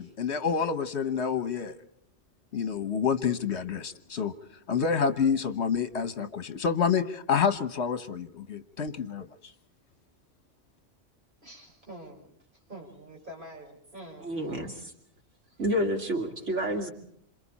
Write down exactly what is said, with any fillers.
And then, oh, all of a sudden, now, oh, yeah, you know, we want things to be addressed. So I'm very happy Sof Mame asked that question. Sof Mame, I have some flowers for you, okay? Thank you very much. Mm. Mm. Mister Mayo. Mm. Yes. You're the shoot. You guys.